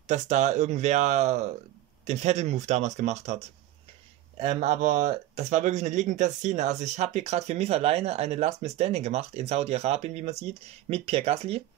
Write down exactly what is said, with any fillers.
dass da irgendwer den Vettel-Move damals gemacht hat. Ähm, aber das war wirklich eine legendäre Szene. Also ich habe hier gerade für mich alleine eine Last Man Standing gemacht, in Saudi-Arabien, wie man sieht, mit Pierre Gasly.